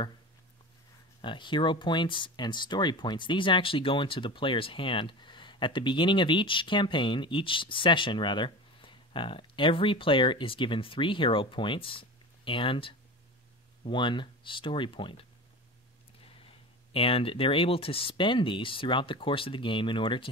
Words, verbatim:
uh, hero points and story points. These actually go into the player's hand. At the beginning of each campaign, each session rather, uh, every player is given three hero points and one story point. And they're able to spend these throughout the course of the game in order to